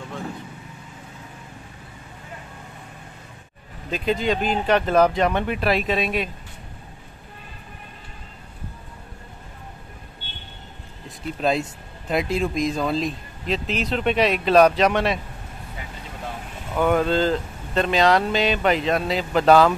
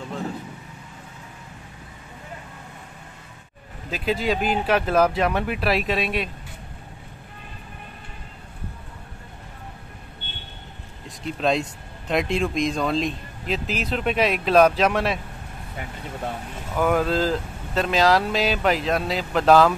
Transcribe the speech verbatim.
जबरदस्त। देखिए जी, अभी इनका गुलाब जामुन भी ट्राई करेंगे। इसकी प्राइस थर्टी रुपीज़ ओनली। ये तीस रुपए का एक गुलाब जामुन है और दरमियान में भाईजान ने बादाम